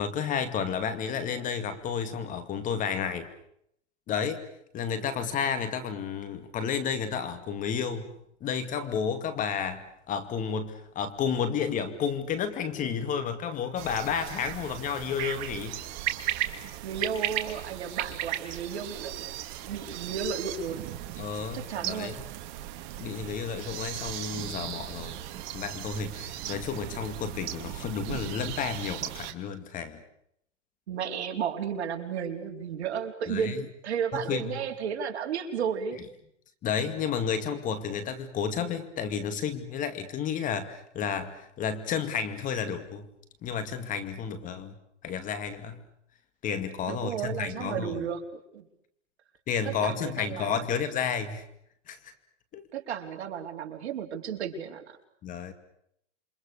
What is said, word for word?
Ờ, cứ hai tuần là bạn ấy lại lên đây gặp tôi xong ở cùng tôi vài ngày. Đấy, là người ta còn xa, người ta còn còn lên đây người ta ở cùng người yêu. Đây các bố các bà ở cùng một ở cùng một địa điểm, cùng cái đất Thanh Trì thôi mà các bố các bà ba tháng không gặp nhau thì yêu đương cái gì. Người yêu anh là bạn của anh, người yêu bị bị người lợi dụng rồi. Ờ, chắc chắn rồi. Bị người yêu lợi dụng ấy xong giờ bỏ rồi. Bạn tôi nói chung là trong cuộc tình của nó đúng là lẫn tan nhiều quả cảm luôn, thề. Mẹ bỏ đi mà làm người gì nữa, tự nhiên Đấy, thế là bạn ấy nghe thế là đã biết rồi ấy. Đấy, nhưng mà người trong cuộc thì người ta cứ cố chấp ấy, tại vì nó xinh, với lại cứ nghĩ là là là chân thành thôi là đủ, nhưng mà chân thành thì không đủ đâu, phải đẹp trai nữa. Tiền thì có Đúng rồi, chân rồi, làm thành sao có mà đủ rồi, được. tiền Tất có, cả chân người ta thành có, thiếu đẹp trai. tất cả người ta bảo là nằm ở hết một tấm chân tình ấy bạn ạ. Đấy.